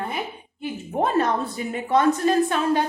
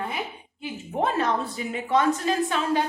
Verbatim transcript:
है कि वो नाउन्स जिनमें कॉन्सोनेंट साउंड